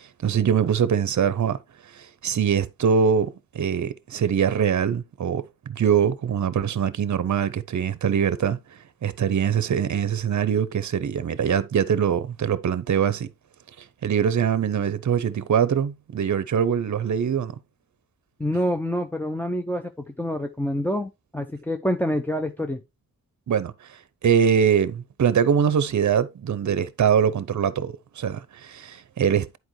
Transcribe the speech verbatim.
Entonces yo me puse a pensar, "Joa, si esto eh, sería real o yo como una persona aquí normal que estoy en esta libertad, estaría en ese, esce- en ese escenario, ¿qué sería? Mira, ya, ya te lo, te lo planteo así. El libro se llama mil novecientos ochenta y cuatro de George Orwell. ¿Lo has leído o no? No, no, pero un amigo hace poquito me lo recomendó, así que cuéntame de qué va la historia. Bueno, eh, plantea como una sociedad donde el Estado lo controla todo. O sea, el Estado